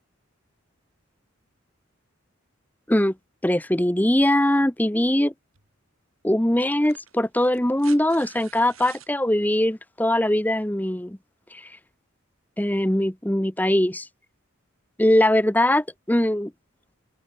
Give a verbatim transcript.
Mm, preferiría vivir un mes por todo el mundo, o sea, en cada parte, o vivir toda la vida en mi en mi mi país. La verdad, mm